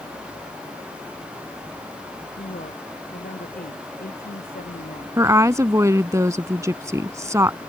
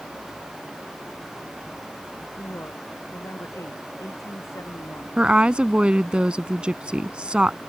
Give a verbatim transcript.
Her eyes avoided those of the gypsy, sought